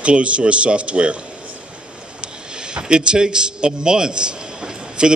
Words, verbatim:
closed source software. It takes a month